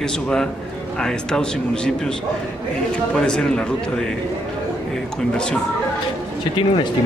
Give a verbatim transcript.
Eso va a estados y municipios eh, que puede ser en la ruta de eh, coinversión. ¿Se tiene un estimado?